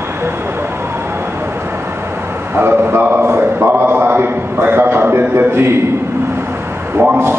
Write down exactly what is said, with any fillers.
Baba Saheb Prakash Ambedkar ji wants